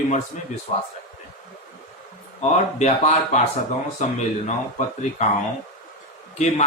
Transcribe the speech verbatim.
विमर्श में विश्वास रखते हैं और व्यापार पार्षदों, सम्मेलनों, पत्रिकाओं के